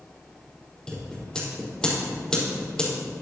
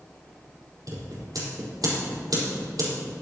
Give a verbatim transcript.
(no speech)